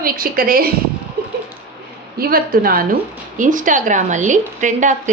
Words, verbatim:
ವೀಕ್ಷಕರೇ, ಇವತ್ತು ನಾನು ಇನ್ಸ್ಟಾಗ್ರಾಮಲ್ಲಿ ಟ್ರೆಂಡ್ ಆಗ್ತಿರೋ